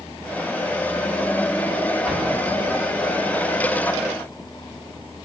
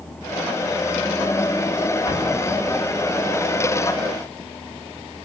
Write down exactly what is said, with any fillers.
(no speech)